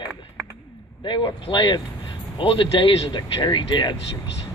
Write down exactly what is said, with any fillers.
They were playing all the days of the Kerry dancers.